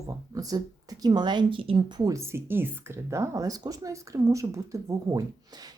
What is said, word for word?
Ну, це такі маленькі імпульси, іскри, да? Але з кожної іскри може бути вогонь.